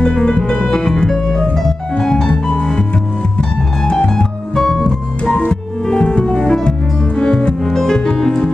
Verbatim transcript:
(no speech)